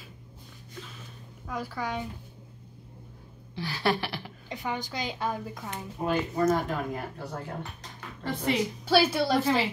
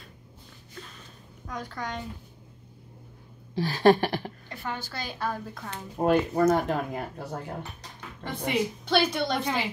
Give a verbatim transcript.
I was crying. If I was great, I would be crying. Wait, we're not done yet, because I gotta... Let's see. Please do live to me.